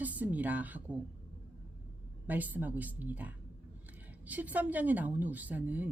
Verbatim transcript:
하셨음이라 하고 말씀하고 있습니다. 십삼 장에 나오는 우사는